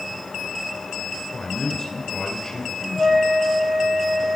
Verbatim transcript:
Vor allem sind Deutsche